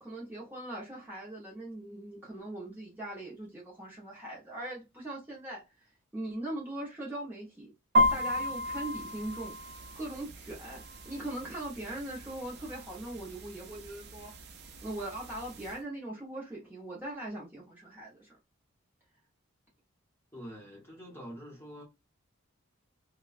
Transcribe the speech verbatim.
可能结婚了生孩子了，那你你可能我们自己家里也就结个婚生个孩子，而且不像现在你那么多社交媒体，大家又攀比心重，各种卷，你可能看到别人的生活特别好，那我就会也会觉得说，那我要达到别人的那种生活水平，我再来想结婚生孩子的事儿。对，这就导致说